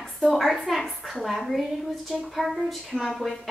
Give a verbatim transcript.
So Art Snacks collaborated with Jake Parker to come up with